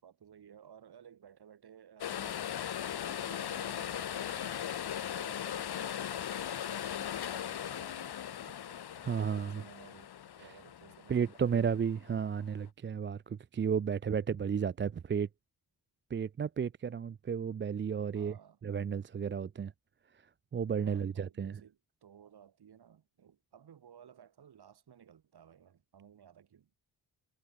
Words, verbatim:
बात तो सही है। और लाइक बैठे बैठे हाँ हाँ। पेट तो मेरा भी हाँ आने लग गया है बाहर को, क्योंकि वो बैठे बैठे बढ़ ही जाता है पेट। पेट ना, पेट के राउंड पे वो बेली और ये हाँ लेवेंडल्स वगैरह होते हैं, वो बढ़ने हाँ लग तो जाते हैं। जैसे तो आती है ना, अब वो वाला फैट था लास्ट में निकलता है भाई, मैंने समझ नहीं आता क्यों।